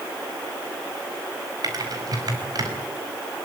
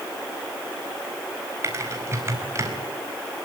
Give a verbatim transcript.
(no speech)